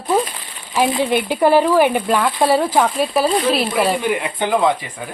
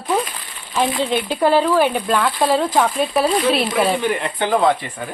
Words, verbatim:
And red colour and black colour, chocolate colour, green colour. XL లో watch చేశారు.